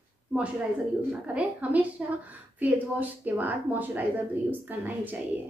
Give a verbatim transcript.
Moisturiser use ना करें। हमेशा फेस वॉश के बाद मॉइस्चराइज़र यूज़ करना ही चाहिए।